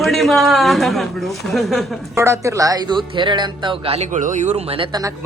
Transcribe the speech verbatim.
ನೋಡತ್ತಿರ್ಲ ಇದು ಥೇರಳೆ ಅಂತ ಗಾಲಿಗಳು ಇವ್ರು ಮನೆತನಕ್